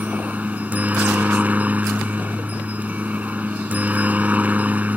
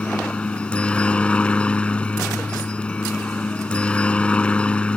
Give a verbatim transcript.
(no speech)